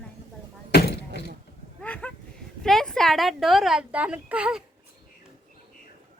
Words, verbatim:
friends ఆడ door దానికి